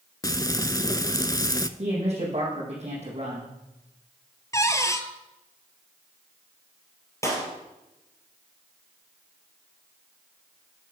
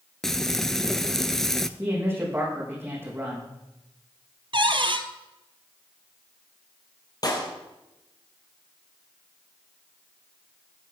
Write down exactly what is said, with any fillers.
He and Mister Barker began to run.